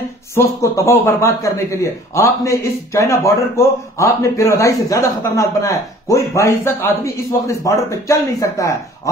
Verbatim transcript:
स्वस्थ को तबाह बर्बाद करने के लिए। आपने इस चाइना बॉर्डर को आपने पिरवदाई से ज्यादा खतरनाक बनाया। कोई बाइज्जत आदमी इस वक्त इस बॉर्डर पे चल नहीं सकता है।